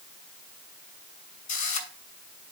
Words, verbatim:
(no speech)